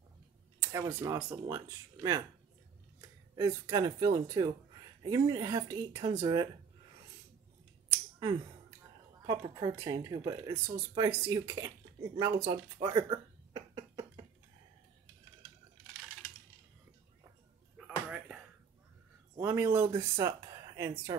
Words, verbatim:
That was an awesome lunch. Man, it's kind of filling too. You didn't have to eat tons of it. Mm. Proper protein too, but it's so spicy you can't. Your mouth's on fire. All right. Let me load this up and start